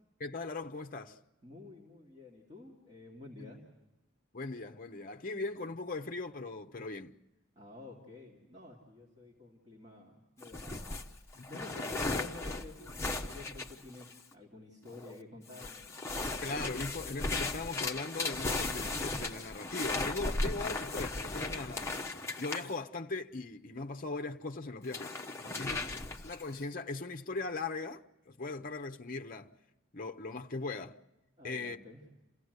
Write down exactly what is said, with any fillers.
¿Qué tal, Aarón? ¿Cómo estás? Muy, muy bien. ¿Y tú? Eh, un buen día. Buen día, buen día. Aquí bien, con un poco de frío, pero, pero bien. Ah, ok. No, aquí yo estoy con un clima moderado. Bueno, no sé si de pronto tienes alguna historia que contar. Claro, en esto, en esto que estábamos hablando de, de- de la narrativa. Tengo, tengo varias historias. Una- Yo viajo bastante y, y me han pasado varias cosas en los viajes. Es una coincidencia, es una historia larga, os voy a tratar de resumirla lo, lo más que pueda. Eh, Adelante.